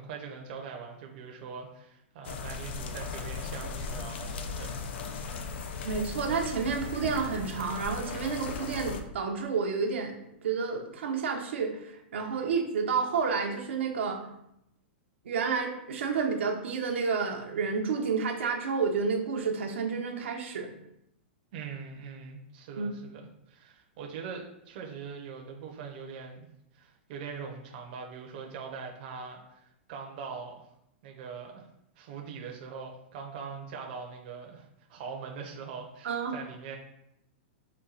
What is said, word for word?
很快就能交代完，就比如说，呃，男女主在酒店相遇啊等等。没错，它前面铺垫了很长，然后前面那个铺垫导致我有一点觉得看不下去，然后一直到后来就是那个原来身份比较低的那个人住进他家之后，我觉得那个故事才算真正开始。嗯嗯，是的，是的，我觉得确实有的部分有点有点冗长吧，比如说交代她刚到那个府邸的时候，刚刚嫁到那个豪门的时候，在嗯里面